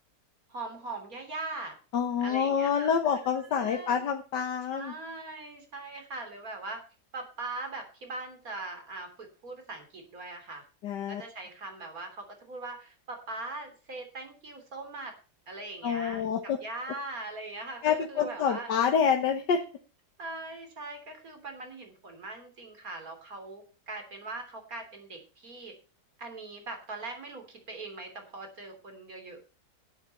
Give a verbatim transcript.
หอม หอม ย่า อ๋อ ๆ อะไรอย่างเงี้ยคเร่ะ ิ่มออกคำสั่งให้ป๊าทำตาใช่ ม ใช่ค่ะ หรือแบบว่าป๊าป๊าแบบที่บ้านจะ อ่า ฝึกพูดภาษาอังกฤษด้วยอะค่ะ อก็จะา ใช้คำแบบว่า เขาก็จะพูดว่า "ป๊าป๊า say thank you so much" อะไรอย่างอ๋อ เงี้ย กับย่า อะไรอย่างเงี้ยค่ะ กลก็ายเปค็นืคนสอแบบว่า นป๊าแทนนะ เนี่ย ใช่ ๆ ก็คือมัน มันเห็นผลมากจริง ๆ ค่ะ แล้วเขากลายเป็นว่า เขากลายเป็นเด็กที่ อันนี้แบบตอนแรกไม่รู้คิดไปเองไหม แต่พอเจอคนเยอะ ๆ